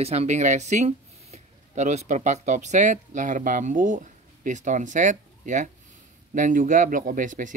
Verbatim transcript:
Samping racing, terus perpak top set, lahar bambu, piston set ya, dan juga blok O B spesial.